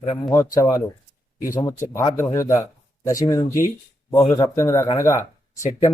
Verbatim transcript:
బ్రహ్మోత్సవాలు ఈ సంవత్సరం భాద్రపద దశమి నుంచి బహుళ సప్తమి దాకా అనగా సెప్టెంబర్